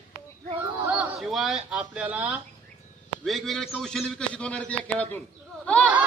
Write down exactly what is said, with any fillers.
शिवाय आपल्याला वेगवेगळे कौशल्य विकसित होणार आहेत या खेळातून.